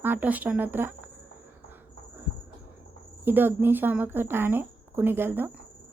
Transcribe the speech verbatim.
Auto stand ಹತ್ರ. ಇದು ಅಗ್ನಿಶಾಮಕ ಠಾಣೆ ಕುಣಿಗಲ್ದು.